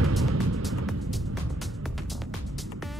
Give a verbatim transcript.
(no speech)